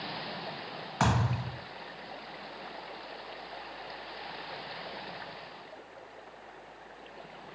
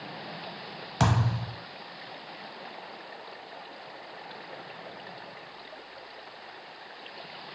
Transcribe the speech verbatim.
(no speech)